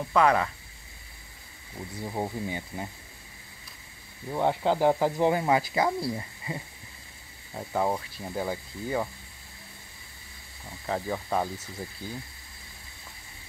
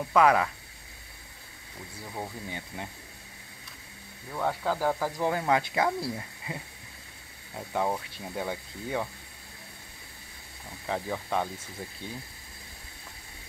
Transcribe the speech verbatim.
parar o desenvolvimento, né? Eu acho que a dela tá desenvolvendo mais que a minha. Aí tá a hortinha dela aqui, ó. Tá um bocado de hortaliças aqui.